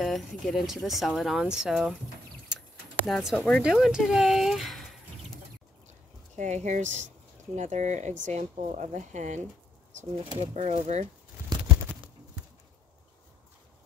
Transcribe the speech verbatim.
to get into the Celadon, so that's what we're doing today. Okay, here's another example of a hen. So I'm going to flip her over.